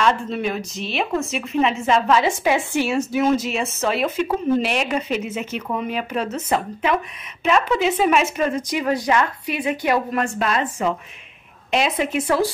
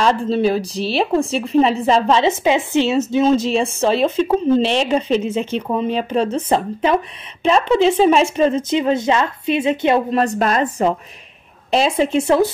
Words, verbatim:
no meu dia, consigo finalizar várias pecinhas de um dia só e eu fico mega feliz aqui com a minha produção. Então, para poder ser mais produtiva, já fiz aqui algumas bases, ó. Essa aqui são os